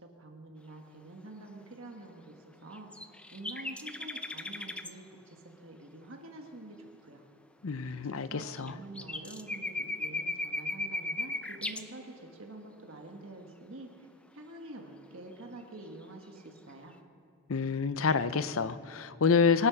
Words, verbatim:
방문이나 대면 상담이 필요한 경우도 있어서 온라인 상담이 가능한 보건복지센터에 미리 확인하시는 게 좋고요. 음, 알겠어. 방문이 어려운 분들을 위해 전화 상담이나 비대면 서류 제출 방법도 마련되어 있으니 상황에 맞게 편하게 이용하실 수 있어요. 음, 잘 알겠어. 오늘